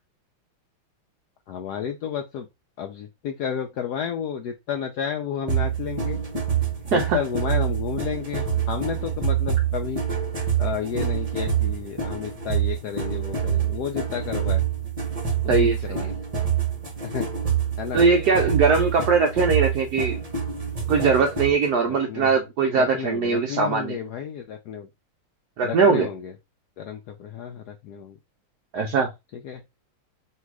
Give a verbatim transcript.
हमारी तो बस अब जितनी कर, करवाएं, वो जितना नचाएं वो हम नाच लेंगे, जितना घुमाएं हम घूम लेंगे। हमने तो, तो मतलब कभी अ, ये नहीं किया कि हम इतना ये करेंगे वो करेंगे, वो जितना करवाए सही उसको है सही है। चाहिए। है ना। तो ये क्या गर्म कपड़े रखे नहीं रखे कि कोई जरूरत नहीं है कि नॉर्मल इतना न- कोई ज्यादा रखने ठंड नहीं होगी रखने सामान्य होंगे भाई, रखने रखने रखने होंगे। होंगे गर्म कपड़े, हाँ हाँ रखने होंगे। ऐसा। ठीक है।